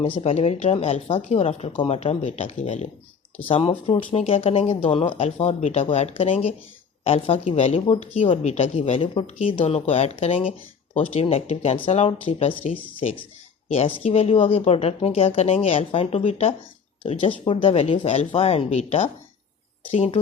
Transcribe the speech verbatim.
में से पहली वाली टर्म अल्फ़ा की और आफ्टर कोमा टर्म बीटा की वैल्यू। तो सम ऑफ रूट्स में क्या करेंगे, दोनों अल्फ़ा और बीटा को ऐड करेंगे, अल्फ़ा की वैल्यू पुट की और बीटा की वैल्यू पुट की, दोनों को ऐड करेंगे, positive negative cancel out, three plus three six. ये एस की वैल्यू आ गई। प्रोडक्ट में क्या करेंगे, अल्फ़ा इंटू बीटा, तो just put the value of alpha and beta, three into